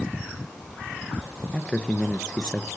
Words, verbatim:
After a few minutes, he said,